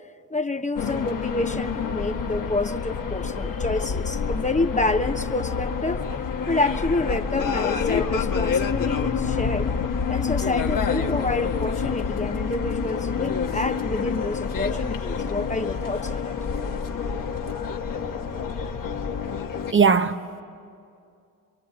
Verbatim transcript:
but reduce the motivation to make the positive personal choices. A very balanced perspective will actually recognize that responsibility is shared and society will provide opportunity and individuals will act within those opportunities. What are your thoughts on that? Yeah.